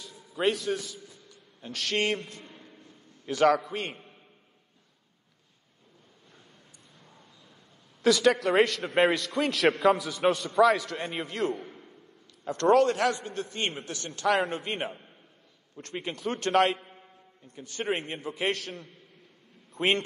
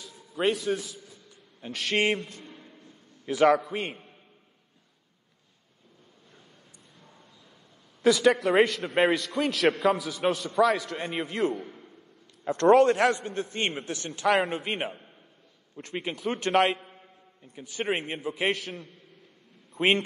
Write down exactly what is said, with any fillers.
graces, and she is our Queen. This declaration of Mary's queenship comes as no surprise to any of you. After all, it has been the theme of this entire novena, which we conclude tonight in considering the invocation, Queen